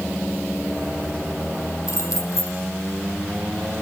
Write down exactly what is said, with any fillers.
(no speech)